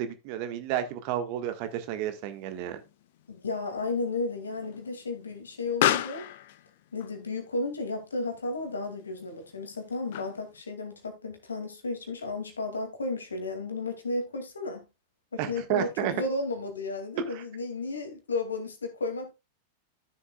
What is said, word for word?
bitmiyor değil mi? İlla ki bir kavga oluyor kaç yaşına gelirsen gel yani. Ya aynen öyle yani bir de şey bir şey olunca nedir büyük olunca yaptığı hatalar daha da gözüne batıyor. Mesela tamam bardak şeyde mutfakta bir tane su içmiş almış bardağı koymuş şöyle yani bunu makineye koysana. Makineye koymak çok zor olmamalı yani değil mi? Niye lavabonun üstüne koymak